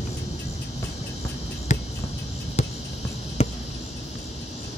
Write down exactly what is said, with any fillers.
(no speech)